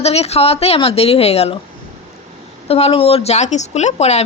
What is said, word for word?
তাদেরকে খাওয়াতেই আমার দেরি হয়ে গেল। তো ভালো ওর যাক স্কুলে, পরে